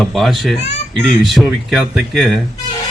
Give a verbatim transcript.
ಭಾಷೆ ಇಡೀ ವಿಶ್ವವಿಖ್ಯಾತಕ್ಕೆ